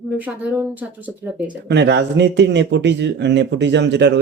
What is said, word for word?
সাধারণ ছাত্রছাত্রীরা পেয়ে যাবে। মানে রাজনীতির নেপোটিজম নেপোটিজম যেটা